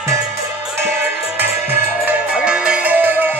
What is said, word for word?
(no speech)